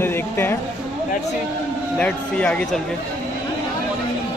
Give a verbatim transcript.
देखते हैं, let's see let's see आगे चल के।